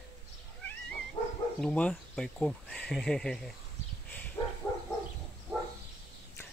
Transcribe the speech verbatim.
Numa baikom.